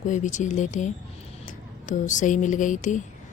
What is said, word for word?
कोई भी चीज़ लेते हैं तो सही मिल गई थी।